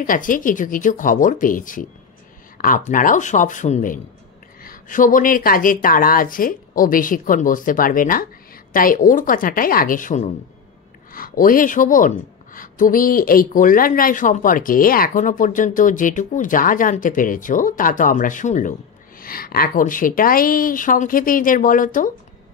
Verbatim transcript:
কাছে কিছু কিছু খবর পেয়েছি, আপনারাও সব শুনবেন। শোভনের কাজে তাড়া আছে, ও বেশিক্ষণ বসতে পারবে না, তাই ওর কথাটাই আগে শুনুন। ওহে শোভন, তুমি এই কল্যাণ রায় সম্পর্কে এখনো পর্যন্ত যেটুকু যা জানতে পেরেছ তা তো আমরা শুনলাম, এখন সেটাই সংক্ষেপে এদের বলো তো।